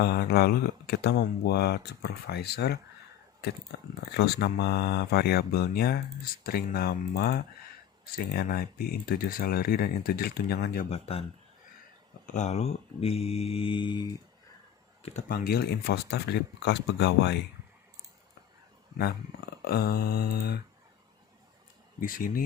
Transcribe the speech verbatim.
uh, lalu kita membuat supervisor, kita, terus nama variabelnya string nama, string N I P, integer salary, dan integer tunjangan jabatan. Lalu di kita panggil info staff dari kelas pegawai. Nah, uh, di sini